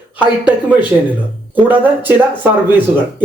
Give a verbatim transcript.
hi tech മെഷീനുകൾ കൂടാതെ ചില സർവീസുകൾ